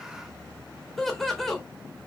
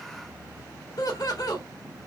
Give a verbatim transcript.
(no speech)